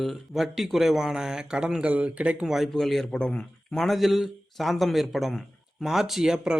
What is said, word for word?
வட்டி குறைவான கடன்கள் கிடைக்கும் வாய்ப்புகள் ஏற்படும். மனதில் சாந்தம் ஏற்படும். March April